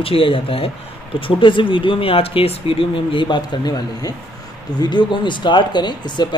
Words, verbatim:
किया जाता है। तो छोटे से वीडियो में आज के इस वीडियो में हम यही बात करने वाले हैं। तो वीडियो को हम स्टार्ट करें इससे